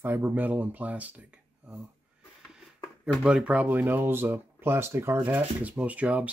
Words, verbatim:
fiber, metal, and plastic. Uh, everybody probably knows a plastic hard hat because most jobs